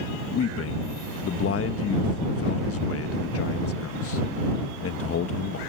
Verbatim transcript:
Weeping, the blind youth felt his way to the giant's house and told him